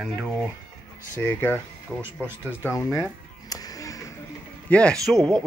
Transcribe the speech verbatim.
Nintendo, Sega, Ghostbusters down there. Yeah, so what